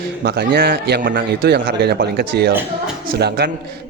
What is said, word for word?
Makanya yang menang itu yang harganya paling kecil. Sedangkan